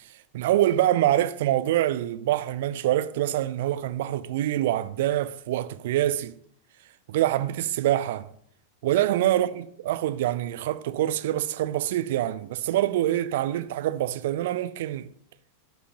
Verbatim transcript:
من اول بقى ما عرفت موضوع البحر المنش، وعرفت مثلا ان هو كان بحر طويل وعداف في وقت قياسي وكده، حبيت السباحه. وبدات ان انا اروح اخد يعني خدت كورس كده، بس كان بسيط يعني، بس برضو ايه اتعلمت حاجات بسيطه ان انا ممكن